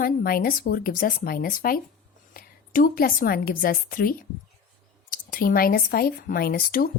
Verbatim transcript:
one minus four gives us minus five. two plus one gives us three. three minus five minus two.